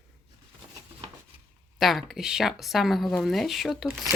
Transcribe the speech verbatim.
Так, і ще саме головне, що тут,